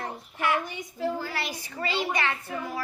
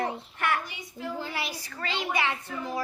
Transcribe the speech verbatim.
Harley's filming. When I scream, that's more.